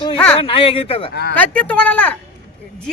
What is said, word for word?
ನಾಯಿ ಆಗೈತದ ಕತ್ತಿ ತಗೊಳಲ್ಲ